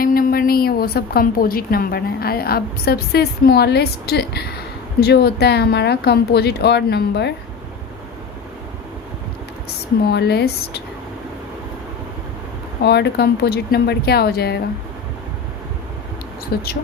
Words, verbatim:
Prime number नहीं है, वो सब कंपोजिट नंबर है। अब सबसे स्मॉलेस्ट जो होता है हमारा composite odd number, smallest odd composite number क्या हो जाएगा, सोचो।